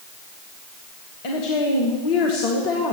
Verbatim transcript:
Emma Jane, we are sold out.